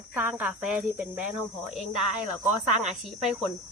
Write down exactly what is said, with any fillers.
สร้างกาแฟที่เป็นแบรนด์ของพอเองได้แล้วก็สร้างอาชีพให้คน